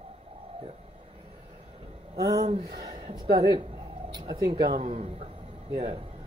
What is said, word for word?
Yeah. Um, that's about it. I think, um, yeah.